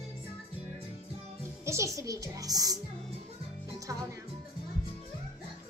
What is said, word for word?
This used to be a dress. I'm tall now.